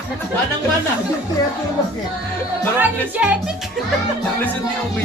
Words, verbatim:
Manang-mana. Baka energetic. Listen to